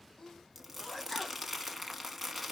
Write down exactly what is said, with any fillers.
(no speech)